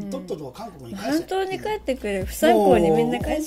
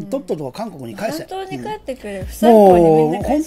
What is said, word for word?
とっとと韓国に返せ。本当に帰ってくる。不参考にみんな返せ。本